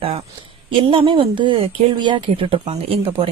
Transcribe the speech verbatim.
கரெக்டா எல்லாமே வந்து கேள்வியா கேட்டுட்டு இருப்பாங்க. எங்க போறீங்க,